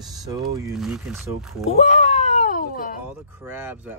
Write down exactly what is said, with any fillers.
So unique and so cool. Wow! Look at all the crabs that